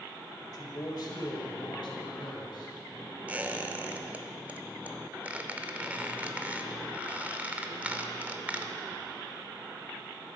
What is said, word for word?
To hold still and watch the colors.